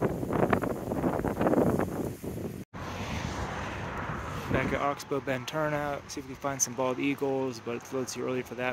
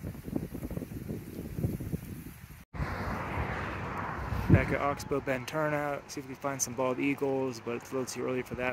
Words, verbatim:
Back at Oxbow Bend turnout, see if we can find some bald eagles, but it's a little too early for that.